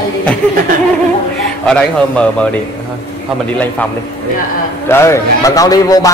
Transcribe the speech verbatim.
Ở đây hơi mờ mờ điện thôi. Thôi mình đi lên phòng đi. Rồi, bà con đi vô ba